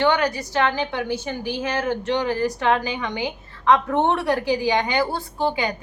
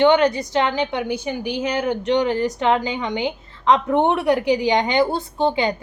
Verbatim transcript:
जो रजिस्ट्रार ने परमिशन दी है, जो रजिस्ट्रार ने हमें अप्रूव्ड करके दिया है, उसको कहते